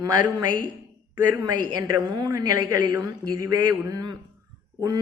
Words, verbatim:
மறுமை, பெருமை என்ற மூணு நிலைகளிலும் இதுவே உண்